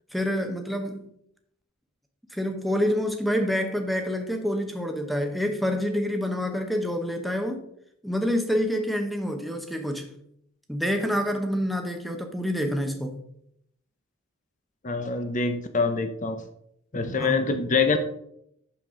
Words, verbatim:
फिर मतलब फिर कॉलेज में उसकी भाई बैक पे बैक लगती है, कॉलेज छोड़ देता है, एक फर्जी डिग्री बनवा करके जॉब लेता है वो। मतलब इस तरीके की एंडिंग होती है उसकी कुछ। देखना, अगर तुम ना देखी हो तो पूरी देखना इसको। हाँ देखता हूँ देखता हूँ। वैसे मैंने हाँ। तो ड्रैगन